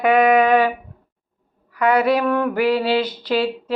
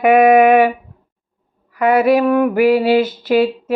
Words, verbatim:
हरिं विनिश्चित्य